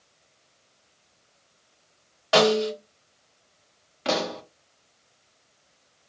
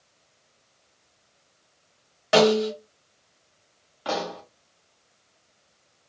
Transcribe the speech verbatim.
(no speech)